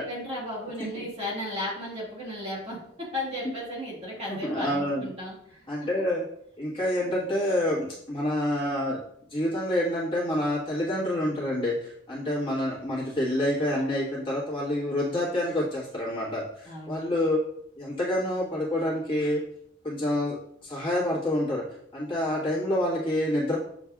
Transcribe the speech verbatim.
పెట్టరా బాబు నిన్ను ఈసారి నన్ను లేపమని చెప్పక నన్ను లేప అని చెప్పేసి అని ఇద్దరు కాసేపు అనుకుంటాం. అంటే ఇంకా ఏంటంటే మన జీవితంలో ఏంటంటే మన తల్లిదండ్రులు ఉంటారండి. అంటే మన మనకి పెళ్ళి అయిపోయి అన్నీ అయిపోయిన తర్వాత వాళ్ళు ఈ వృద్ధాప్యానికి వచ్చేస్తారనమాట. వాళ్ళు ఎంతగానో పడుకోవడానికి కొంచెం సహాయపడుతూ ఉంటారు. అంటే ఆ టైంలో వాళ్ళకి నిద్ర